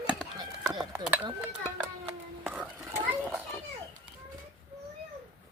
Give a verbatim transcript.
ചേർത്ത് കൊടുക്കാം.